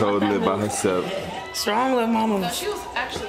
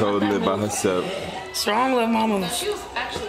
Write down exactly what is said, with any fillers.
Totally by herself. Strong little mama. She was actually